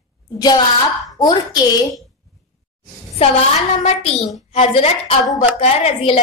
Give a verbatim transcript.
जवाब उर के। सवाल नंबर तीन, हजरत अबू बकर रज़ी